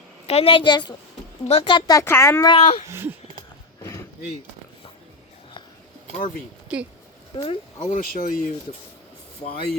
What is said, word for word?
Can I just look at the camera? Hey, Harvey. Hmm? I want to show you the fire.